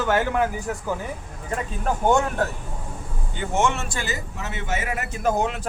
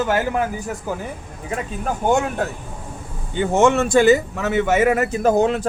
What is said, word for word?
వైర్లు మనం తీసేసుకొని ఇక్కడ కింద హోల్ ఉంటుంది, ఈ హోల్ నుంచి మనం ఈ వైర్ అనేది కింద హోల్ నుంచి